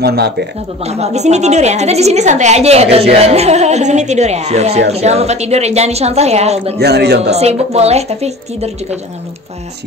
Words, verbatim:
Mohon maaf ya. Gak apa-apa. Di sini tidur ya. Kita di sini santai aja ya, teman-teman. Di sini tidur ya. Siap, siap, siap. Jangan lupa tidur ya, jangan dicontoh ya. Jangan dicontoh. Sibuk boleh, tapi tidur juga jangan lupa.